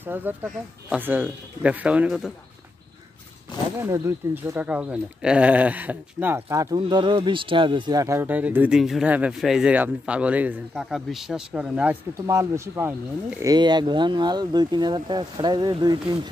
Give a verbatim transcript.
পাঁচ হাজার টাকা। পাঁচ হাজার ব্যবসা মানে কত হবে না? দুই তিনশো টাকা হবে না? না কার্টুন ধরো বিশ টাকা বেশি, আঠারো টাকা। দুই তিনশো টাকা ব্যবসা, এই জায়গায় আপনি পাগল হয়ে গেছেন কাকা, বিশ্বাস করেন। আজকে তো মাল বেশি পাইনি, এই এক ভান মাল দুই তিন হাজার টাকা ছাড়াই দুই তিনশো